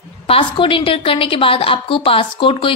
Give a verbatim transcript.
passcode inter करने के बाद आपको पासकोड को